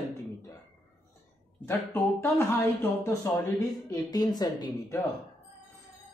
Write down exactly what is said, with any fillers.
centimeter. The total height of the solid is eighteen centimeter.